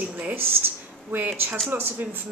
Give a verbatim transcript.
list which has lots of information